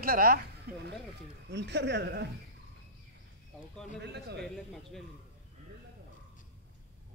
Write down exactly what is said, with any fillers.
ఎట్లారా ఉంటారు కదరా